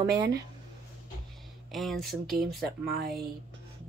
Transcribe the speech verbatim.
Man, and some games that my